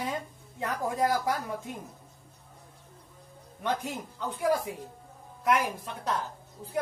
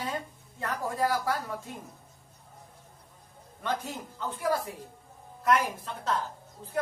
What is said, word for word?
यहाँ पर हो जाएगा आपका नथिंग, नथिंग। और उसके बाद से काइंड, सकता, उसके